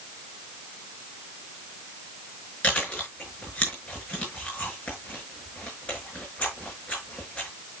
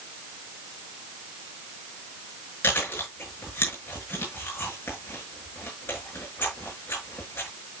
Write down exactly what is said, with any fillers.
(no speech)